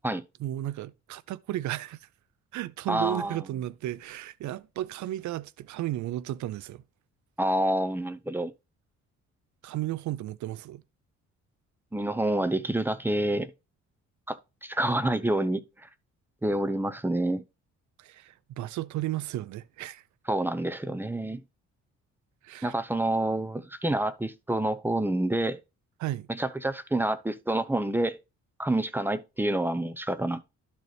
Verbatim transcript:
はい。もうなんか肩こりがとんでもないことあになって、やっぱ紙だって言って紙に戻っちゃったんですよ。あ、ああ、なるほど。紙の本って持ってます？紙の本はできるだけか使わないようにしておりますね。場所取りますよね。そうなんですよね。なんかその、好きなアーティストの本で、はい。めちゃくちゃ好きなアーティストの本で、紙しかないっていうのはもう仕方なく